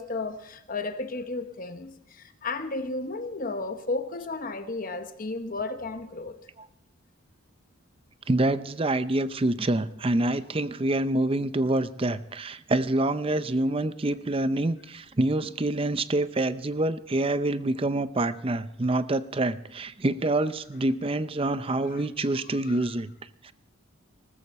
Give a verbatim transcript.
the uh, repetitive things. And the human uh, focus on ideas, teamwork, and growth. That's the ideal future, and I think we are moving towards that. As long as humans keep learning new skill and stay flexible, A I will become a partner, not a threat. It all depends on how we choose to use it.